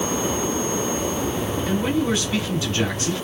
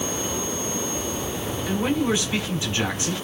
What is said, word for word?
And when you were speaking to Jackson,